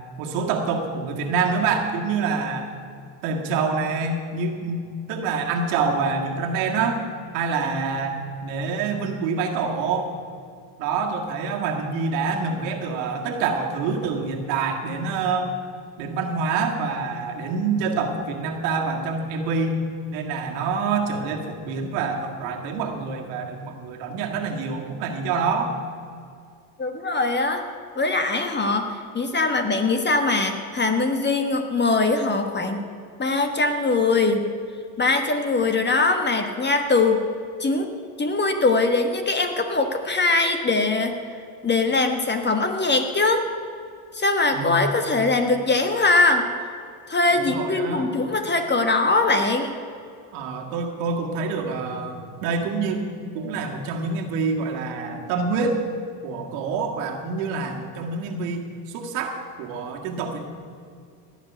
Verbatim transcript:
một số tập tục của người Việt Nam nữa bạn, cũng như là tềm trầu này, như tức là ăn trầu và nhục răng đen á, hay là để vinh quý bái tổ. Đó, tôi thấy Hoàng Minh Di đã lồng ghép được tất cả mọi thứ từ hiện đại đến đến văn hóa và đến dân tộc Việt Nam ta vào trong em vê, nên là nó trở nên phổ biến và rộng rãi tới mọi người và được mọi người đón nhận rất là nhiều, cũng là lý do đó. Đúng rồi á. Với lại họ nghĩ sao mà bạn nghĩ sao mà Hoàng Minh Di mời họ khoảng ba trăm người ba trăm người rồi đó, mà nha, từ chín mươi tuổi đến như các em cấp một, cấp hai để để làm sản phẩm âm nhạc chứ. Sao mà cô ấy có thể làm được vậy không ha? Thuê diễn viên quần chúng mà thuê cờ đỏ bạn. À, tôi tôi cũng thấy được uh, đây cũng như cũng là một trong những em vê gọi là tâm huyết của cổ, và cũng như là một trong những em vê xuất sắc của dân tộc Việt